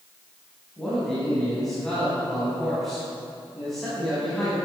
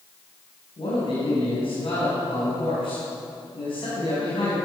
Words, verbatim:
One of the Indians got up on the horse, and they set me up behind him.